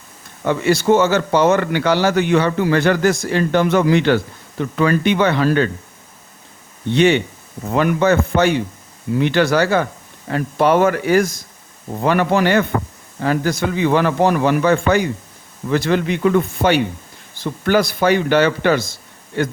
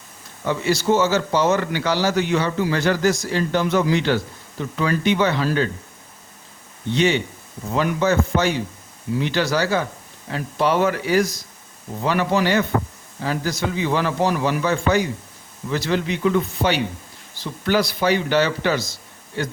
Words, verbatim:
अब इसको अगर पावर निकालना है तो you have to measure this in terms of metres. तो ट्वेंटी बाई हंड्रेड ये वन बाई फाइव मीटर्स आएगा, and power is one upon F, and this will be one upon one by five which will be equal to five. So plus five diopters